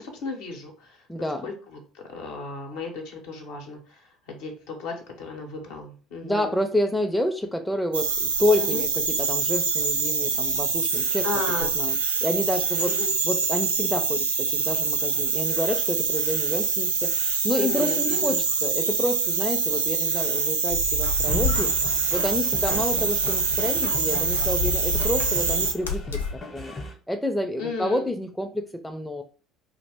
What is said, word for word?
собственно, вижу, Да. насколько вот, э, моей дочери тоже важно одеть то платье, которое она выбрала. Да, Мгм. просто я знаю девочек, которые вот только Мгм. имеют какие-то там женственные, длинные, там, воздушные, честно таких А. знаю. И они даже вот Мгм. вот они всегда ходят в таких даже в магазин. И они говорят, что это проявление женственности. Но им Мгм, просто не мгм. хочется. Это просто, знаете, вот я не знаю, вы знаете в астрологии, вот они всегда мало того, что настроение влияет, они всегда уверены, это просто вот они привыкли к такому. Это зави у кого-то М. из них комплексы там ног.